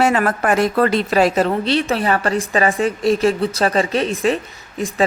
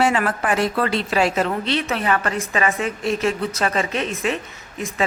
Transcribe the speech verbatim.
मैं नमक पारे को डीप फ्राई करूँगी। तो यहाँ पर इस तरह से एक एक गुच्छा करके इसे इस तरह